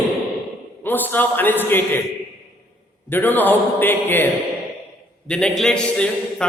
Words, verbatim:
Most of uneducated, they don't know how to take care. They neglect the